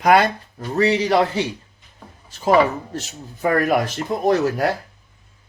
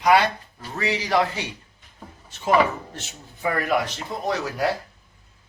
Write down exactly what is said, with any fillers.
pan, really low heat. It's quite, it's very low. So you put oil in there.